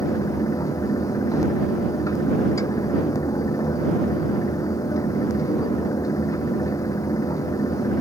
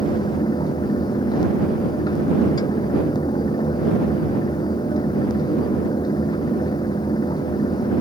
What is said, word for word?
(no speech)